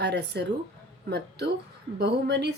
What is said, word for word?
ಅರಸರು ಮತ್ತು ಬಹುಮನಿ